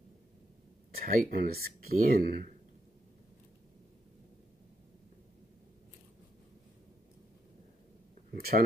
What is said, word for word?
tight on the skin. I'm trying